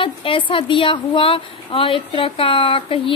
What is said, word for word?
ऐसा दिया हुआ एक तरह का कहिए